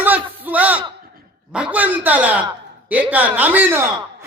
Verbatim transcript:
भगवंताला एका नामेनं